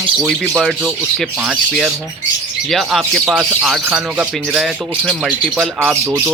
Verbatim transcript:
कोई भी बर्ड्स हो उसके पाँच पेयर हों, या आपके पास आठ खानों का पिंजरा है तो उसमें मल्टीपल आप दो दो